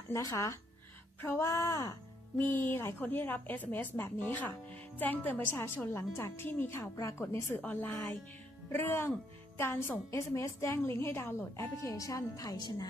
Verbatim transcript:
นะคะเพราะว่ามีหลายคนที่รับ เอส เอ็ม เอส แบบนี้ค่ะแจ้งเตือนประชาชนหลังจากที่มีข่าวปรากฏในสื่อออนไลน์เรื่องการส่ง เอส เอ็ม เอส แจ้งลิงก์ให้ดาวน์โหลดแอปพลิเคชันไทยชนะ